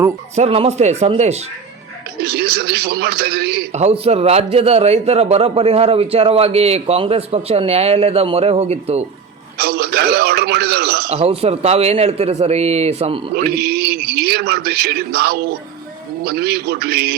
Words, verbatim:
Sir ನಮಸ್ತೆ, Sandesh Sandesh phone ಮಾಡ್ತಾ ಇದ್ದೀರಿ. ಹೌದು ಸರ್, ರಾಜ್ಯದ ರೈತರ ಬರ ಪರಿಹಾರ ವಿಚಾರವಾಗಿ ಕಾಂಗ್ರೆಸ್ ಪಕ್ಷ ನ್ಯಾಯಾಲಯದ ಮೊರೆ ಹೋಗಿತ್ತು. ಆರ್ಡರ್ ಮಾಡಿದಾರಲ್ಲ. ಹೌದು ಸರ್, ತಾವೇನ್ ಹೇಳ್ತೀರಿ ಸರ್? ಈ ಏನ್ ಮಾಡ್ಬೇಕು ಹೇಳಿ, ನಾವು ಮನವಿ ಕೊಟ್ವಿ,